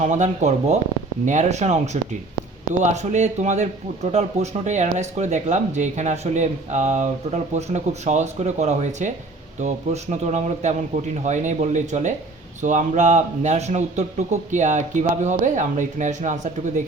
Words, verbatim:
সমাধান করব ন্যারেশন অংশটির। তো আসলে তোমাদের টোটাল প্রশ্নটাই অ্যানালাইজ করে দেখলাম যে এখানে আসলে টোটাল প্রশ্নটা খুব সহজ করে করা হয়েছে। তো প্রশ্ন তুলনামূলক তেমন কঠিন হয় নাই বললেই চলে। সো আমরা ন্যারেশনের উত্তরটুকু কীভাবে হবে আমরা একটু ন্যারেশনের আনসারটুকু দেখি।